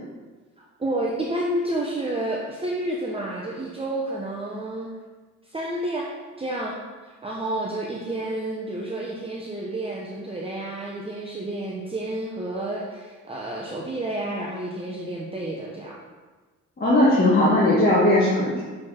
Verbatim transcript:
我一般就是分日子嘛，就一周可能三练这样，然后就一天，比如说一天是练臀腿的呀，一天是练肩和呃手臂的呀，然后一天是练背的这样。哦，那挺好，那你这样练是很